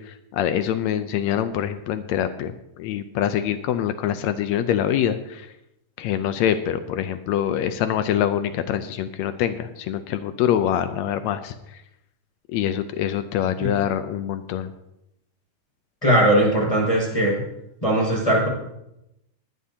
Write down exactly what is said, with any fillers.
A- Eso me enseñaron, por ejemplo, en terapia. Y para seguir con, la- con las transiciones de la vida, que no sé, pero por ejemplo, esta no va a ser la única transición que uno tenga, sino que al futuro van a haber más. Y eso, eso te va a ayudar un montón. Claro, lo importante es que vamos a estar